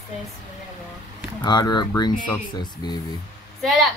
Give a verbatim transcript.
Success, whatever. Hard work brings success, baby. So that